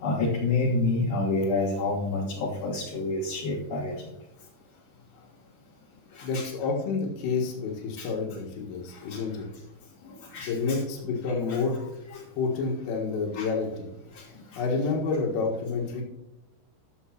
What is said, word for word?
Uh, it made me uh, realize how much of a story is shaped by legend. That's often the case with historical figures, isn't it? The myths become more potent than the reality. I remember a documentary